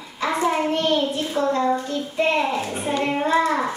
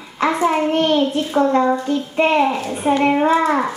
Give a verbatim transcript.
朝に事故が起きて、それは